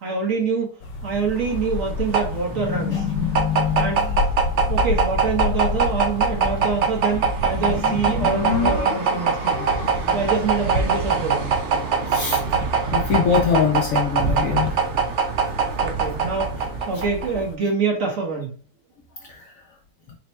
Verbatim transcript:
I only knew I only knew one thing, that water runs. And okay, water is not the answer, or not the answer, then either sea or or ocean must be. So I just made a mind guess of both. We both are on the same board again. Okay, now okay, uh, give me a tougher one.